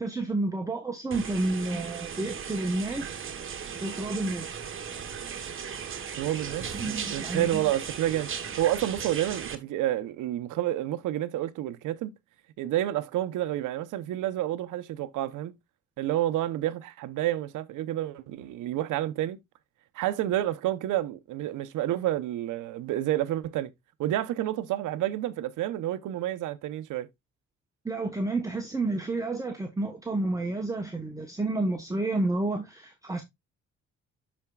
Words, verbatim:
اكتشف ان باباه اصلا كان آه، بيقتل الناس بتراب الناس. هو بالظبط تخيل والله شكلها جامد. هو اصلا بص هو دايما تفك- آه، المخرج المخرج اللي انت قلته والكاتب دايما افكارهم كده غريبه. يعني مثلا الفيل الازرق برضه محدش يتوقعها، فاهم؟ اللي هو موضوع انه بياخد حبايه ومش عارف ايه وكده يروح لعالم تاني. حاسس ان دايما افكارهم كده م- مش مألوفه ال- ب- زي الافلام التانيه. ودي على فكره نقطه بصراحه بحبها جدا في الافلام، ان هو يكون مميز عن التانيين شويه. لا وكمان تحس ان الفيل الازرق كانت نقطة مميزة في السينما المصرية، ان هو